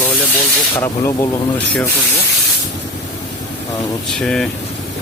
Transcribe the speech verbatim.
হলে বলবো, খারাপ হলেও বলবো, আপনাদের শেয়ার করবো। আর হচ্ছে